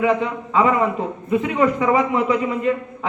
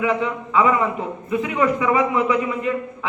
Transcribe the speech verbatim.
आभार मानतो। दुसरी गोष्ट सर्वात महत्त्वाची म्हणजे